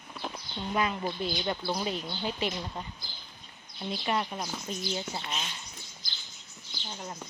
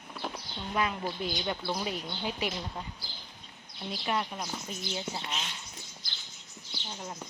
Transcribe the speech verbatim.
ว่างๆโบเบแบบหลงเหลงไม่เต็มนะคะอันนี้ก้ากระหล่ำปีอะจ๋าก้ากระหล่ำ